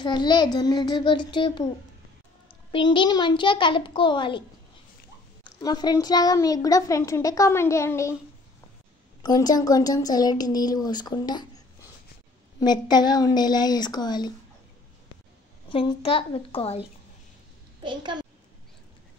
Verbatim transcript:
సర్లే జొన్నల గురించి చెప్పు. పిండిని మంచిగా కలుపుకోవాలి. మా ఫ్రెండ్స్ లాగా మీకు కూడా ఫ్రెండ్స్ ఉంటే కామెంట్ చేయండి. కొంచెం కొంచెం చల్లటి నీళ్ళు పోసుకుంటా మెత్తగా ఉండేలా చేసుకోవాలి. పెంక పెట్టుకోవాలి. పెంక